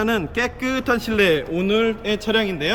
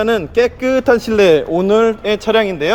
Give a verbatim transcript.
깨끗한 실내 오늘의 차량인데요.